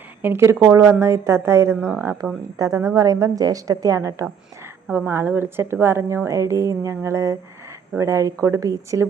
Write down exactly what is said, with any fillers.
എനിക്കൊരു കോൾ വന്നു, ഇത്താത്തായിരുന്നു. അപ്പം ഇത്താത്തെന്ന് പറയുമ്പം ജ്യേഷ്ഠത്തിയാണ് കേട്ടോ. അപ്പം ആൾ വിളിച്ചിട്ട് പറഞ്ഞു, എടി ഞങ്ങൾ ഇവിടെ അഴീക്കോട് ബീച്ചിൽ